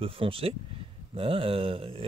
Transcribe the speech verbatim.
peu foncé. Hein, euh,